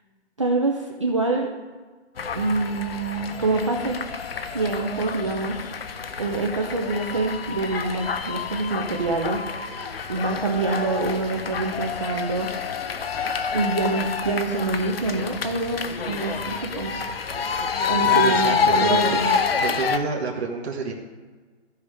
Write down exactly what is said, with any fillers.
Tal vez igual, mm, como pasa, y a lo mejor, digamos, el, el caso de ser de digamos, las cosas materiales, van cambiando, uno se está empezando, y ya no ya no se lo dice, ¿no? Algo como, como, como, Entonces la, la pregunta sería,